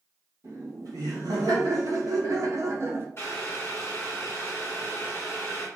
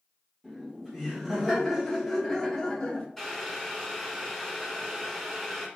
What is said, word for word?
(no speech)